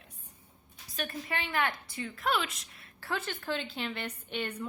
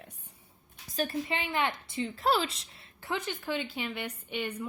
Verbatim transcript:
So comparing that to Coach, Coach's coded canvas is more